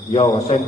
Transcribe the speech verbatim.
Yo, xem